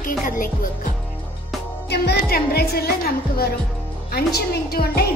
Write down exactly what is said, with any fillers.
Cake അതിലേക്ക് വെക്കാം. നൂറ്റമ്പത് ടെമ്പറേച്ചറിൽ നമുക്ക് വെറും അഞ്ച് മിനിറ്റ് കൊണ്ട്